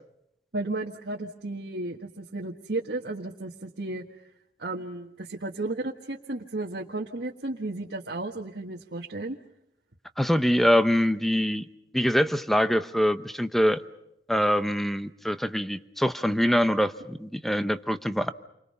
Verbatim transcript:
Weil du meintest gerade, dass die, dass das reduziert ist, also dass das, dass die, ähm, dass die Portionen reduziert sind, beziehungsweise kontrolliert sind. Wie sieht das aus? Also wie kann ich mir das vorstellen? Achso, die, ähm, die, die Gesetzeslage für bestimmte, ähm, für zum Beispiel die Zucht von Hühnern oder die, äh, in der Produktion von